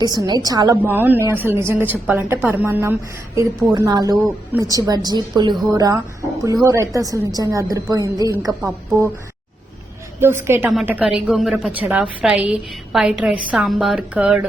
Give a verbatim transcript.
ఉన్నాయి, చాలా బాగున్నాయి అసలు నిజంగా చెప్పాలంటే. పరమాన్నం, ఇది పూర్ణాలు, మిర్చి బజ్జీ, పులిహోర పులిహోర అయితే అసలు నిజంగా అదిరిపోయింది. ఇంకా పప్పు, దోసకాయ టమాటా కర్రీ, గోంగూర పచ్చడి, fry, white rice, sambar, curd,